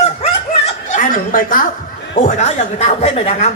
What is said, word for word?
Ai mượn mày có? Ủa hồi đó giờ người ta không thấy mày đàn ông.